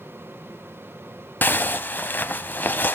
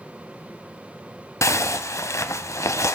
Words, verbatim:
(no speech)